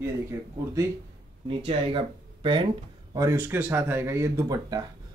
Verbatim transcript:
ये देखिए कुर्ती, नीचे आएगा पैंट और उसके साथ आएगा ये दुपट्टा।